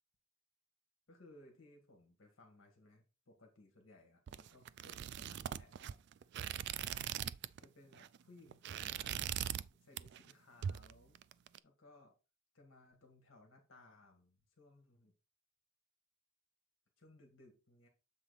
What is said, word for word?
ก็คือที่ผมไปฟังมาใช่ไหมปกติส่วนใหญ่อะมันก็จะเป็นผู้หญิงใส่ชุดสีขาวแล้วก็จะมาตรงแถวหน้าต่างช่วงช่วงดึกๆเงี้ย